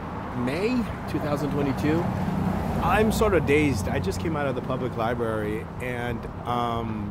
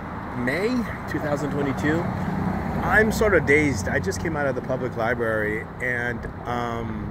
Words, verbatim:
May two thousand twenty-two. I'm sort of dazed. I just came out of the public library, and um,